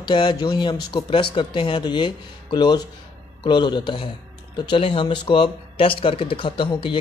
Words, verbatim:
होता है, जो ही हम इसको प्रेस करते हैं तो ये क्लोज क्लोज हो जाता है। तो चलें हम इसको अब टेस्ट करके दिखाता हूँ कि ये